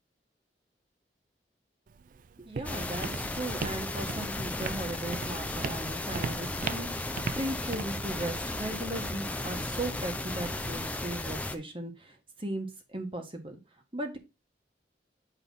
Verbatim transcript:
Yeah, that's true. And for some people, holidays mark a time transition. Pre-touristy rest, regular weeks are so touchy that guilt-free relaxation seems impossible. But